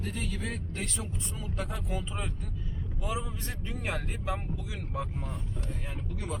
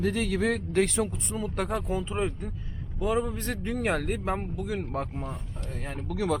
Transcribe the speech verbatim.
Dediği gibi direksiyon kutusunu mutlaka kontrol edin. Bu araba bize dün geldi. Ben bugün bakma yani bugün bak